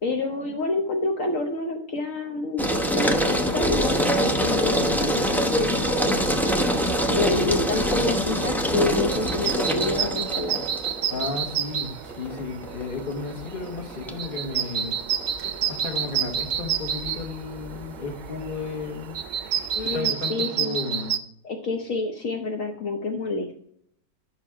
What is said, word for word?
Pero igual encuentro calor, no le queda Ah, sí, sí, sí, eh, he comido así, pero no sé, como que me... hasta como que me apesta un poquitito el, el jugo de... Mm, tanto, tanto sí, sí. jugo, weón. Es que sí, sí es verdad, como que es molesto.